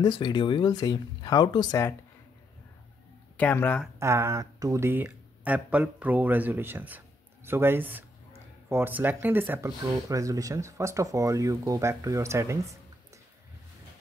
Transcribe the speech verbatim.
In this video we will see how to set camera uh, to the Apple Pro resolutions. So guys, for selecting this Apple Pro resolutions, first of all you go back to your settings